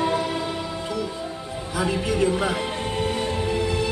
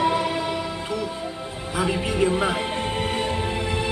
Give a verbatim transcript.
Tu avevi piedi e mani.